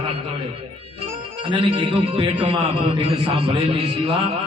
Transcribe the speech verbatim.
અને કીધું પેટમાં બુઢીને સાંભળેલી શિવા